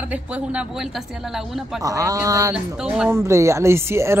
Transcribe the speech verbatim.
después una vuelta hacia la laguna para que vaya a las tomas. Hombre, ya le hicieron.